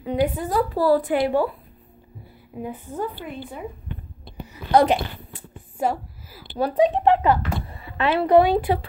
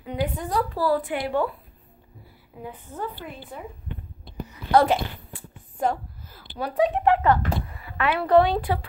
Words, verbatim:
And this is a pool table. And this is a freezer. Okay, so once I get back up, I'm going to